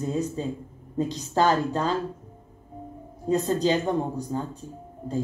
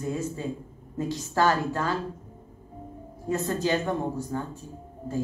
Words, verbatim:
zvezde, neki stari dan, ja sad jedva mogu znati